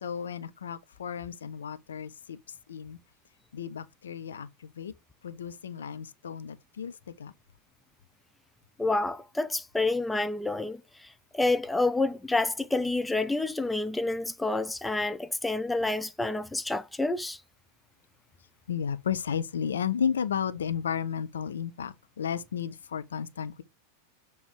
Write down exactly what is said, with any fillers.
So when a crack forms and water seeps in, the bacteria activate, producing limestone that fills the gap. Wow, that's pretty mind blowing. It uh, would drastically reduce the maintenance cost and extend the lifespan of structures. Yeah, precisely. And think about the environmental impact. Less need for constant